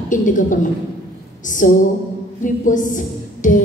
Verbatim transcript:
in the government. So we push the